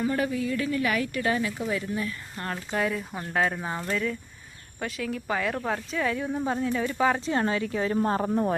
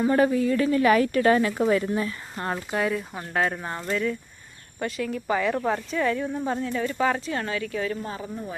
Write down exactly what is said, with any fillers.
നമ്മുടെ വീടിന് ലൈറ്റ് ഇടാനൊക്കെ വരുന്ന ആൾക്കാർ ഉണ്ടായിരുന്നു. അവർ പക്ഷേ എങ്കിൽ പയർ പറിച്ച കാര്യമൊന്നും പറഞ്ഞില്ല. അവർ പറിച്ച് കാണുമായിരിക്കും, അവർ മറന്നുപോയി.